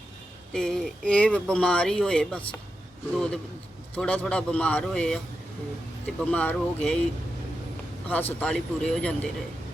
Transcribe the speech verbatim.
ਤੇ ਇਹ ਬਿਮਾਰ ਹੀ ਹੋਏ ਬਸ ਦੋ ਥੋੜਾ ਥੋੜਾ ਬਿਮਾਰ ਹੋਏ ਆ ਤੇ ਬਿਮਾਰ ਹੋ ਗਏ ਹਸਪਤਾਲ ਹੀ ਪੂਰੇ ਹੋ ਜਾਂਦੇ ਰਹੇ।